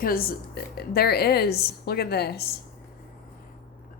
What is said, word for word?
Because there is, look at this.